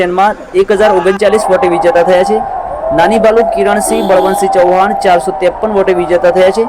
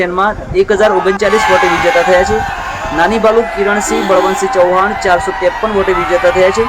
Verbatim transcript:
માં એક હજાર ઓગણચાલીસ વોટે વિજેતા થયા છે. નાની બાલુ કિરણસિંહ બળવંતસિંહ ચૌહાણ ચારસો ત્રેપન વોટે વિજેતા થયા છે.